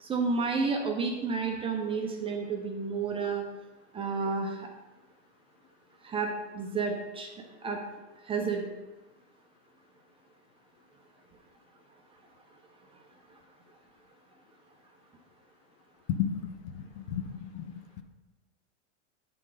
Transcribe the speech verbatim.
So my weeknight uh, meals tend to be more uh, uh, haphazard, haphazard.